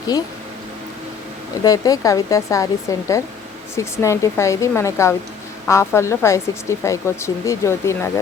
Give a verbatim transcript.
ఇదైతే కవిత sari centre six ninety ఫైవ్ది మనకి ఆఫర్లో ఫైవ్ సిక్స్టీ ఫైవ్కి వచ్చింది జ్యోతి నగర్.